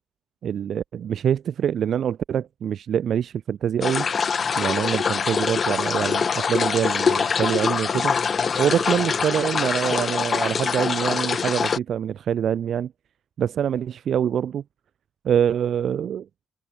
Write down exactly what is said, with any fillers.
ال... مش هتفرق، لان انا قلت لك مش لا- ماليش في الفانتازي قوي. يعني انا الفانتازي برضه يعني, يعني الافلام اللي هي الخيال العلمي وكده، هو باتمان مش خيال علمي يعني، يعني على حد علمي يعني حاجه بسيطه من الخيال العلمي يعني، بس انا ماليش فيه قوي برضه. أه